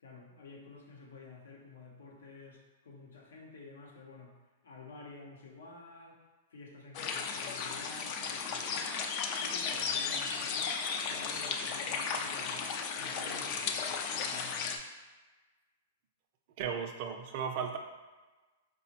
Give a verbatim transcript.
Claro, había cosas que no se podían hacer, como deportes con mucha gente y demás, pero bueno, al bar íbamos igual, fiestas en casa íbamos igual, Qué gusto, solo falta.